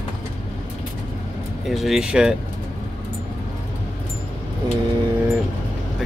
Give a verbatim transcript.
jeżeli się yy,